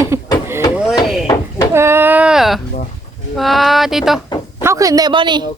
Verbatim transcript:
โอ้ยเออว่าติโตเฮาขึ้นได้บ่นี่